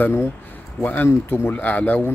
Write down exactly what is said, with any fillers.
وأنتم الأعلون.